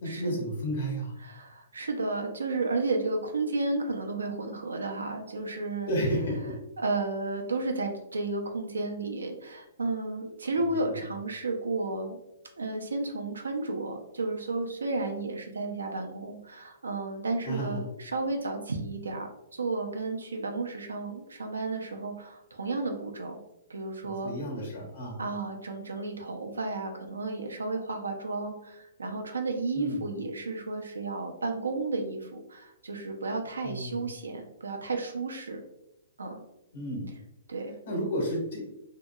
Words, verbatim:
那这个怎么分开呀？是的，就是而且这个空间可能都会混合的哈，就是，对。呃，都是在这一个空间里。嗯，其实我有是。尝试过，呃，先从穿着，就是说虽然也是在家办公，呃，但是呢，啊。稍微早起一点儿，做跟去办公室上上班的时候同样的步骤。比如说，做一样的事儿，啊。啊，整整理头发呀，可能也稍微化化妆，然后穿的衣服嗯。也是说是要办公的衣服，就是不要太休哦。闲，不要太舒适，嗯。嗯，对。那如果是这